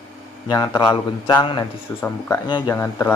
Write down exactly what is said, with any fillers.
jangan terlalu kencang, nanti susah bukanya, jangan terlalu